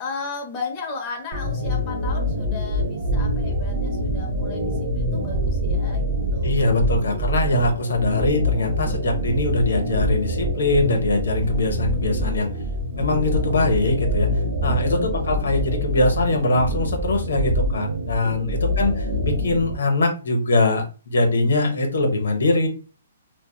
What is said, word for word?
Eee, banyak loh anak usia empat tahun sudah bisa, apa ya, ibaratnya sudah mulai disiplin tuh bagus ya, Iya gitu. betul, Kak, karena yang aku sadari ternyata sejak dini udah diajarin disiplin dan diajarin kebiasaan-kebiasaan yang memang itu tuh baik gitu ya. Nah itu tuh bakal kayak jadi kebiasaan yang berlangsung seterusnya gitu kan, dan itu kan bikin anak juga jadinya itu lebih mandiri,